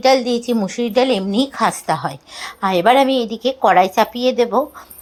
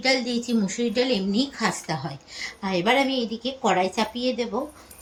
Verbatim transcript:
ডাল দিয়েছি, মুসুরি ডাল এমনিই খাস্তা হয়। আর এবার আমি এদিকে কড়াই চাপিয়ে দেব